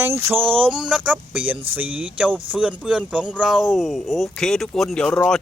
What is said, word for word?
แปลงโฉมนะครับเปลี่ยนสีเจ้าเพื่อนเพื่อนของเราโอเคทุกคนเดี๋ยวรอ